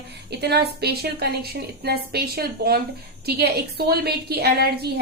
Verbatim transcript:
इतना special connection, इतना special bond, ठीक है, एक सोलमेट की एनर्जी है।